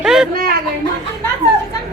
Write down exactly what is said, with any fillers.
नाही आले